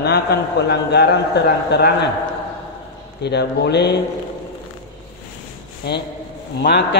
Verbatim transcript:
melaksanakan pelanggaran terang-terangan. Tidak boleh eh, makan